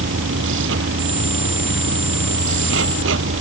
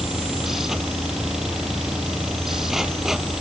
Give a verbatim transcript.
(no speech)